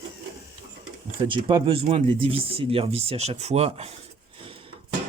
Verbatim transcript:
En fait, j'ai pas besoin de les dévisser, de les revisser à chaque fois.